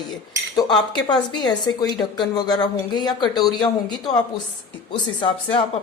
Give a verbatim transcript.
तो आपके पास भी ऐसे कोई ढक्कन वगैरह होंगे या कटोरियाँ होंगी तो आप उस उस हिसाब से आप